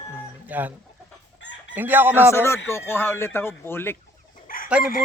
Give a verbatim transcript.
Mm, yan. Hindi ako mga... Kasunod, kukuha ulit ako bulik. Tayo may bulik.